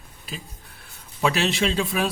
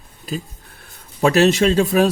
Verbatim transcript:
ठीक, potential difference